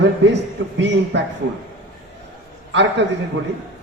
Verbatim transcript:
best to be impactful. আরেকটা জিনিস বলি,